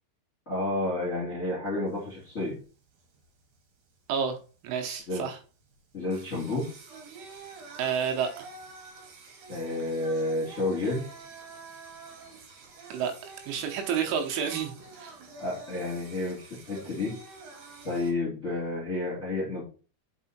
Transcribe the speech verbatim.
اه يعني هي حاجة نظافة شخصية. اه ماشي إزازة، صح. إزازة شامبو. آه لا. آه شاور جيل. لا مش في الحتة دي خالص يعني. آه يعني هي مش في الحتة دي. طيب آه هي هي